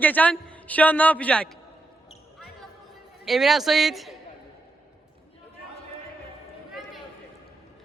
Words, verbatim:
Geçen şu an ne yapacak? Emirhan Sait.